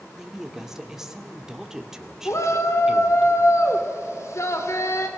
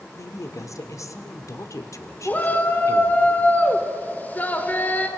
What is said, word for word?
Lady Augusta is so indulgent to her children. Anyway. Stop it!